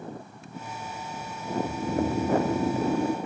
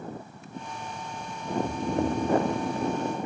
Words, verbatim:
(no speech)